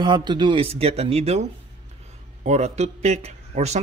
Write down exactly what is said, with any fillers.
you have to do is get a needle or a toothpick or something